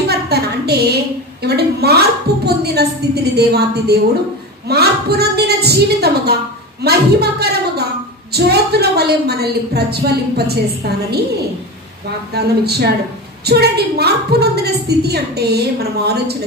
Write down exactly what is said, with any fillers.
పరివర్తన అంటే ఏమంటే మార్పు పొందిన స్థితిని దేవాతి దేవుడు మార్పు నొందిన జీవితముగా మహిమకరముగా జ్యోతుల వలె మనల్ని ప్రజ్వలింప చేస్తానని వాగ్దానం ఇచ్చాడు. చూడండి, మార్పు నొందిన స్థితి అంటే మనం ఆలోచన